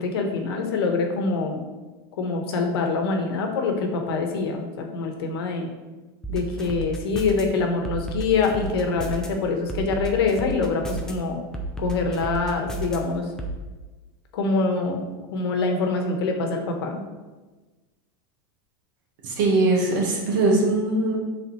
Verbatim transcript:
de que al final se logre como, como salvar la humanidad por lo que el papá decía, o sea, como el tema de, de que sí, de que el amor nos guía y que realmente por eso es que ella regresa y logra pues como cogerla, digamos, como, como la información que le pasa al papá. Sí, es, es, es